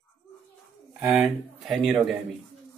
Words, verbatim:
and phanerogamy.